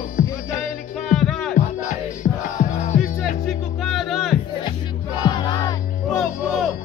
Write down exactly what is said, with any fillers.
Mata ele, caralho. Mata ele, caralho. Isso é Chico, caralho. Isso é Chico, caralho. Vou, vou.